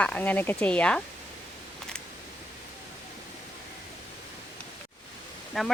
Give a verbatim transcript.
അങ്ങനെയൊക്കെ ചെയ്യാം.